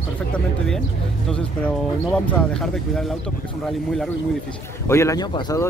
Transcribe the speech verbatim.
perfectamente bien, entonces, pero no vamos a dejar de cuidar el auto porque es un rally muy largo y muy difícil. Oye, el año pasado